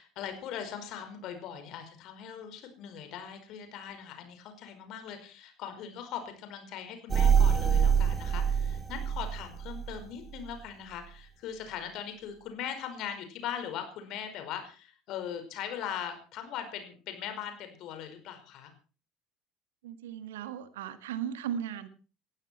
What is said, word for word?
อะไร พูดอะไรซ้ำ ๆ บ่อย ๆ เนี่ย อาจจะทำให้เรารู้สึกเหนื่อยได้ เครียดได้น่ะค่ะ อันนี้เข้าใจมาก ๆ เลย ก่อนอื่นก็ขอเป็นกำลังใจให้คุณแม่ก่อนเลยแล้วกันนะคะ งั้นขอถามเพิ่มเติมนิดหนึ่งแล้วกันนะคะ คือสถานะตอนนี้ คือคุณแม่ทำงานอยู่ที่บ้าน หรือว่าคุณแม่แบบว่า เอ่อ ใช้เวลาทั้งวันเป็น เป็นแม่บ้านเต็มตัวเลยหรือเปล่าคะ? จริง ๆ แล้ว อ่า ทั้งทำงาน